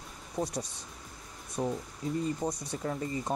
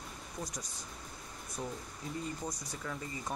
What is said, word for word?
Posters. So ఇవి posters ఎక్కడ అంటే ఈ